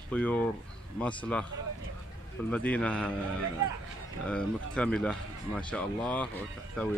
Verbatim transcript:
طيور مسلخ في المدينة مكتملة ما شاء الله، وتحتوي